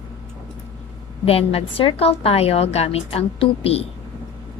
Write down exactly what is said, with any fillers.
Then, mag-circle tayo gamit ang two P.